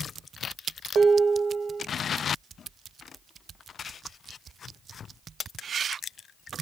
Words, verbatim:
(no speech)